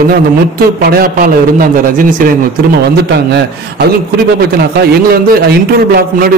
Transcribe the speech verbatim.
வந்து அந்த முத்து படையாப்பால இருந்த அந்த ரஜினி சீரியல் திரும்ப வந்துட்டாங்க. அதுவும் குறிப்பா பார்த்தீங்கன்னாக்கா எங்களை வந்து இன்டர்வல் பிளாக் முன்னாடி